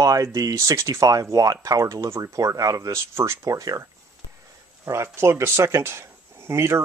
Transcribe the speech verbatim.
slide the sixty-five watt power delivery port out of this first port here. All right, I've plugged a second meter